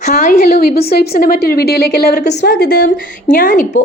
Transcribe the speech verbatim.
Hi hello Vibu സ്വൈപ്സിൻ്റെ മറ്റൊരു വീഡിയോയിലേക്ക് എല്ലാവർക്കും സ്വാഗതം. ഞാനിപ്പോൾ